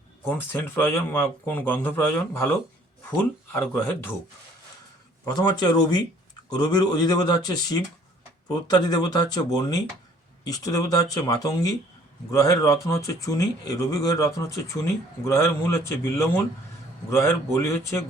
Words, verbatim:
কোন সেন্ট প্রয়োজন বা কোন গন্ধ প্রয়োজন, ভালো ফুল আর গ্রহের ধূপ। প্রথম হচ্ছে রবি। রবির অধিদেবতা হচ্ছে শিব, প্রত্যাদি দেবতা হচ্ছে বর্ণী, ইষ্ট দেবতা হচ্ছে মাতঙ্গী, গ্রহের রত্ন হচ্ছে চুনি। এই রবি গ্রহের রত্ন হচ্ছে চুনি, গ্রহের মূল হচ্ছে বিল্লমূল, গ্রহের বলি হচ্ছে